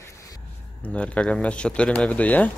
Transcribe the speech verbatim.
Na ir ką mes čia turime viduje?